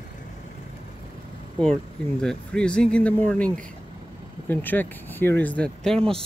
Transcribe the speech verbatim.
or in the freezing in the morning. You can check. Here is the thermos